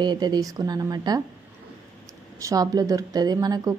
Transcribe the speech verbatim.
అయితే తీసుకున్నాను అనమాట. షాప్లో దొరుకుతుంది మనకు.